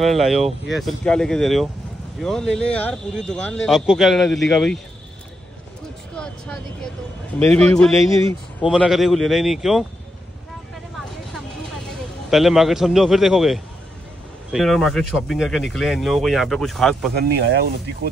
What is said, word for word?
लाए हो? yes. फिर क्या लेके दे रहे हो? जो ले ले यार, पूरी दुकान ले ले। आपको क्या लेना दिल्ली का भाई? कुछ तो अच्छा दिखे तो। मेरी बीवी को ले ही नहीं, वो मना करे को लेना ही नहीं। क्यों? पहले मार्केट समझूं, पहले देखूं। पहले मार्केट समझो फिर देखोगे। मार्केट शॉपिंग करके निकले, इन लोगों को यहाँ पे कुछ खास पसंद नहीं आया। उन्नति को